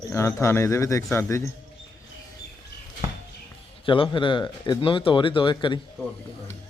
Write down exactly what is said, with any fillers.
ਆ ਥਾਣੇ ਦੇ ਵੀ ਦੇਖ ਸਕਦੇ ਜੀ। ਚਲੋ ਫਿਰ ਇਹਨੂੰ ਵੀ ਤੋਰ ਹੀ ਦੋ ਇੱਕ ਵਾਰੀ।